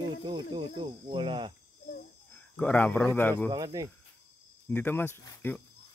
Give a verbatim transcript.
Tuh, tuh, tuh, tuh. Wala. Kok raper tuh aku. Banget nih. Di Mas, yuk.